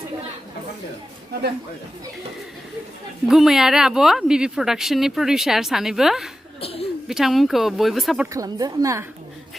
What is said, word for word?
गुमै आरो आब' बिबि प्रडाक्शननि प्रडिउसार सानैबो बिथांमोनखौ बयबो सापर्ट खालामदो ना